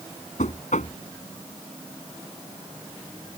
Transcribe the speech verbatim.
(no speech)